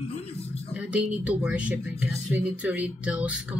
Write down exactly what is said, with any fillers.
they need to worship, I guess. We need to read those